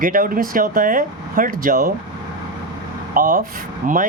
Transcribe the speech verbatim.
get out means क्या होता है, हट जाओ, ऑफ माई